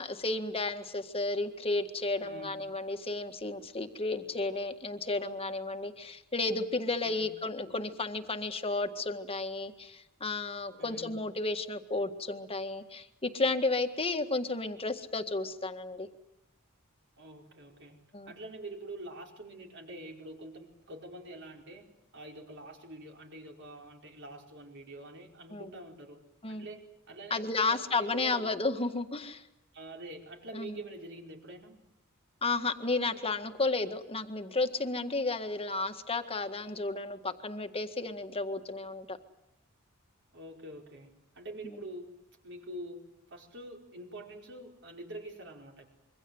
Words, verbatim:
Same dances recreate చేయడం గానివ్వండి, same scenes recreate చేయడే చేయడం గానివ్వండి, లేదు పిల్లలయి కొన్ని కొన్ని ఫన్నీ ఫన్నీ షార్ట్స్ ఉంటాయి. ఆహ్, కొంచెం హుహు. మోటివేషనల్ కోట్స్ ఉంటాయి. ఇట్లాంటివైతే కొంచెం ఇంట్రెస్ట్‌గా చూస్తానండి. ఓకే. ఓకే. హ్మ్. అట్లనే మీరిప్పుడు లాస్ట్ మినిట్ అంటే ఇప్పుడు కొంత కొంతమంది ఎలా అంటే ఆహ్, ఇదొక లాస్ట్ వీడియో అంటే ఇదొక అంటే లాస్ట్ వన్ వీడియో అని హ్మ్. అనుకుంటా ఉంటారు. హ్మ్. అట్లే అట్లనే అది అనుకుంటారు లాస్ట్ కానీ అవ్వనే ఎప్పుడైనా అవ్వదు. ఆ! అదే అట్లా హ్మ్. మీకేమైనా జరిగిందా ఎప్పుడైనా? ఆహా! నేనట్లా అనుకోలేదు. నాకు నిద్రొచ్చిందంటే ఇగ అది లాస్టా కాదా అని చూడను. పక్కన పెట్టేసి ఇగ నిద్రపోతూనే ఉంటా. ఓకే. ఓకే. అంటే హ్మ్. మీరిప్పుడు మీకు ఫస్టు ఇంపార్టెన్సు ఆహ్, నిద్రకిస్తారనమాట.